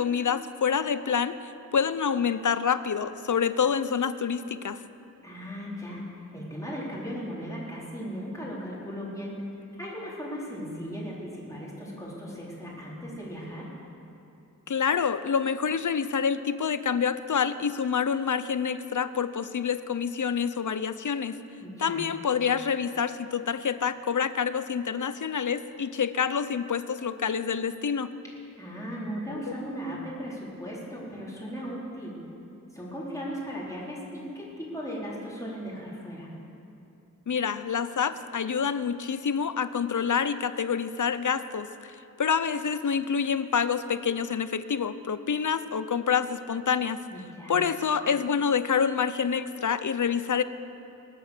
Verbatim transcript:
comidas fuera de plan pueden aumentar rápido, sobre todo en zonas turísticas. Ah, ya. El tema del cambio de moneda casi nunca lo calculo bien. ¿Hay una forma sencilla de anticipar estos costos extra antes de viajar? Claro, lo mejor es revisar el tipo de cambio actual y sumar un margen extra por posibles comisiones o variaciones. Ya. También podrías revisar si tu tarjeta cobra cargos internacionales y checar los impuestos locales del destino. Ah, nunca he usado una app de presupuesto, pero suena útil. ¿Son confiables para viajes y qué tipo de gastos suelen dejar fuera? Mira, las apps ayudan muchísimo a controlar y categorizar gastos, pero a veces no incluyen pagos pequeños en efectivo, propinas o compras espontáneas. Ya. Por eso es bueno dejar un margen extra y revisar